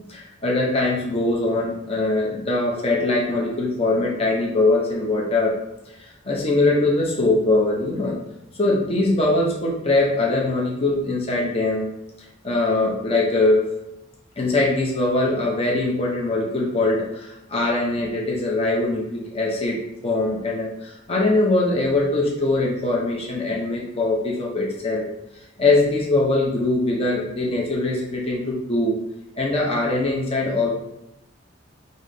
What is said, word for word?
As the times goes on, uh, the fat-like molecule form a tiny bubbles in water, uh, similar to the soap bubble, you know. So these bubbles could trap other molecules inside them. Uh, like uh, inside this bubble, a very important molecule called R N A, that is a ribonucleic acid, formed, and uh, R N A was able to store information and make copies of itself. As this bubble grew bigger, they naturally split into two, and the R N A inside of